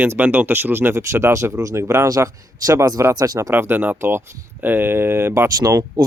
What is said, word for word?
więc będą też różne wyprzedaże w różnych branżach. Trzeba zwracać naprawdę na to baczną uwagę.